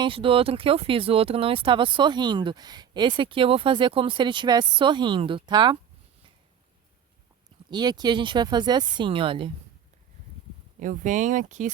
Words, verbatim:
do outro que eu fiz, o outro não estava sorrindo. Esse aqui eu vou fazer como se ele estivesse sorrindo, tá? E aqui a gente vai fazer assim, olha. Eu venho aqui